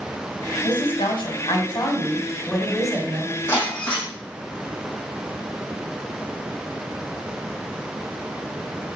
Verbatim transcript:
Maybe Belgium. I'll tell you what it is in a moment.